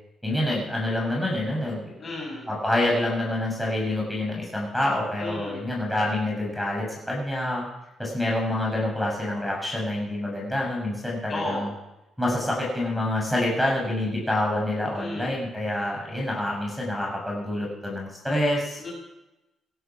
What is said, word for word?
Yun nga nag ano lang naman, eh, 'no, Mm. nagpapahayag lang naman ng sariling opinyon ng isang tao pero yun Mm. nga madaming nagagalit sa kanya, ta's merong mga gano'ng klase ng reaksyon na hindi maganda 'no, minsan talagang Oo. masasakit yung mga salita na binibitawan nila online Mm. kaya yun naka minsan nakakapagdulot 'to ng stress.